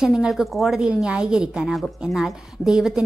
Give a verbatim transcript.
പക്ഷെ നിങ്ങൾക്ക് കോടതിയിൽ ന്യായീകരിക്കാനാകും. എന്നാൽ ദൈവത്തിന്